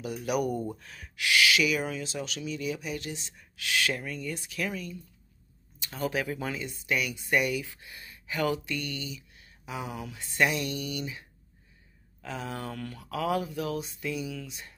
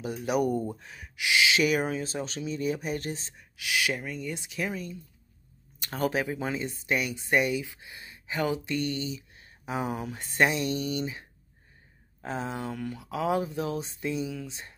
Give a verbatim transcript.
below. Share on your social media pages. Sharing is caring. I hope everyone is staying safe, healthy, um, sane, um, all of those things